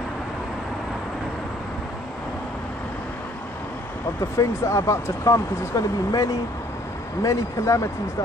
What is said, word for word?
of the things that are about to come, because there's going to be many, many calamities that